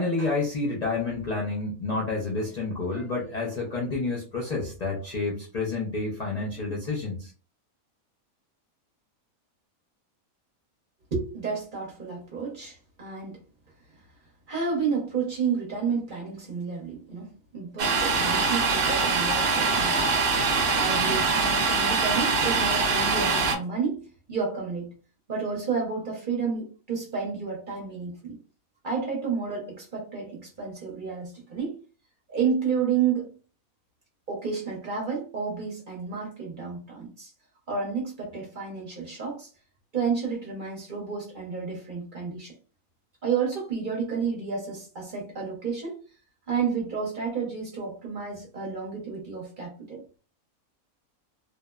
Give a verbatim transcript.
Finally, I see retirement planning not as a distant goal, but as a continuous process that shapes present day financial decisions. That's thoughtful approach, and I have been approaching retirement planning similarly, you know, but with making sure I'm not rushing into it. I believe financial independence is not only about the money you accumulate, but also about the freedom to spend your time meaningfully. I try to model expected expenses realistically, including occasional travel, hobbies, and market downturns or unexpected financial shocks to ensure it remains robust under different conditions. I also periodically reassess asset allocation and withdraw strategies to optimize a longevity of capital.